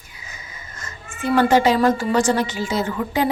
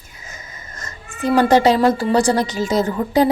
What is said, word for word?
ಸೀಮಂತ ಟೈಮಲ್ಲಿ ತುಂಬ ಜನ ಕೇಳ್ತಾಯಿದ್ರು ಹೊಟ್ಟೆ